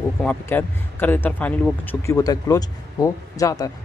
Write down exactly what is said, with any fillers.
को वहाँ पे कैद कर देता है। फाइनली वो जो क्यूब होता है क्लोज हो जाता है।